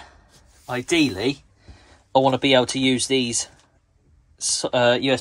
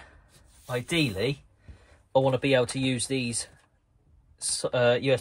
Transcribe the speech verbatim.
ideally, I want to be able to use these uh, U S